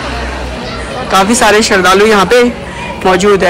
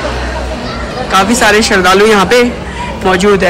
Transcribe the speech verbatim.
काफी सारे श्रद्धालु यहाँ पे मौजूद है।